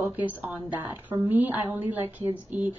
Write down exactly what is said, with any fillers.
focus on that. For me, I only let kids eat